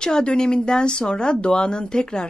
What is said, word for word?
Çağ döneminden sonra doğanın tekrar